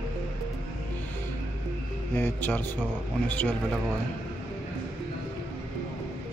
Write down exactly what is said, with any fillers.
ये चार सौ उन्नीस रियल पे लगा हुआ है।